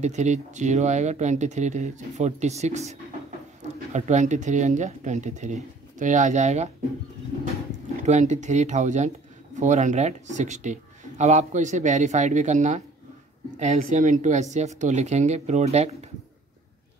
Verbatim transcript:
Three zero आएगा, twenty three forty six और twenty three अंजा twenty three, तो ये आ जाएगा twenty three thousand four hundred sixty. अब आपको इसे वेरीफाइड भी करना है, एलसीएम इंटू एचसीएफ, तो लिखेंगे प्रोडक्ट